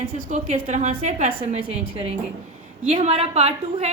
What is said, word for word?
Balances को किस तरह से पैसे में चेंज करेंगे। ये हमारा पार्ट टू है।